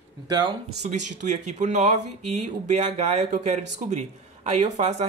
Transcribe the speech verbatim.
Então, substitui aqui por nove e o B H é o que eu quero descobrir. Aí eu faço a